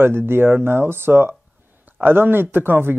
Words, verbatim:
already there now, so I don't need to configure